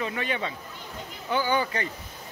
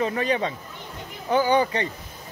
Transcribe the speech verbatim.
¿No llevan? Oh, ok.